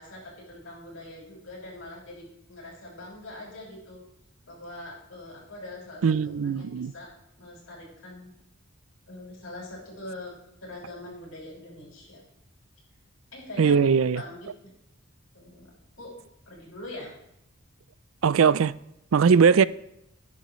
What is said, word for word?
tapi tentang budaya juga dan malah jadi ngerasa bangga aja gitu bahwa uh, aku adalah salah satu orang yang Hmm. bisa melestarikan uh, salah satu ke- keragaman budaya Indonesia. Eh kayaknya Iya, aku iya, iya. panggil, aku pergi dulu ya. Oke, oke. Makasih banyak ya.